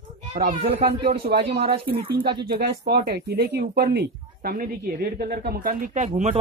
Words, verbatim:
और अफजल खान की और शिवाजी महाराज की मीटिंग का जो जगह स्पॉट है किले की ऊपर नहीं, सामने देखिए रेड कलर का मकान दिखता है, घूमट